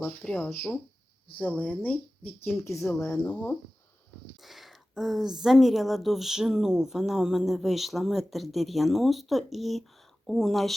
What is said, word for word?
пряжу, зелений, відтінки зеленого. Заміряла довжину, вона у мене вийшла метр дев'яносто, і у